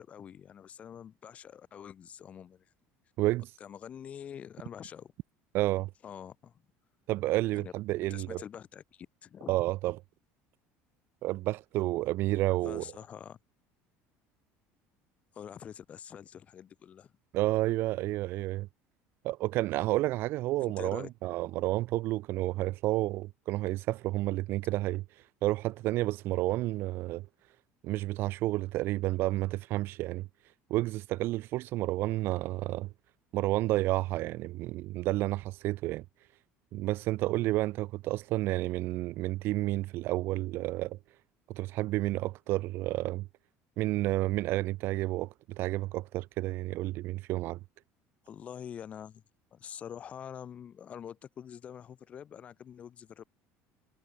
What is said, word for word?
راب قوي يعني، بس انا بعشق ويجز عموما يعني. ويجز. كمغني انا بعشقه. اه. اه طب قال لي يعني. بتحب ايه انت ال... سمعت البخت اكيد. اه طب بخت وأميرة و فصراحة هو عفريت الاسفلت والحاجات دي كلها. اه ايوه ايوه ايوه ايوه. وكان هقول لك على حاجة، هو انت ايه ومروان رايك؟ آه، مروان بابلو كانوا هيطلعوا، كانوا هيسافروا هما الاتنين كده، هي... هيروحوا حتة تانية، بس مروان آه، مش بتاع شغل تقريبا بقى، ما تفهمش يعني. ويجز استغل الفرصة، مروان آه، مروان ضيعها يعني، م- ده اللي انا حسيته يعني. بس انت قول لي بقى، انت كنت اصلا يعني من من تيم مين في الاول؟ آه، كنت بتحب مين اكتر؟ آه، من آه، من اغاني بتعجبه اكتر، بتعجبك اكتر كده يعني؟ قول لي مين فيهم عجبك. والله انا الصراحة انا انا ما قلت لك ويجز ده هو في الراب، انا عجبني ويجز في الراب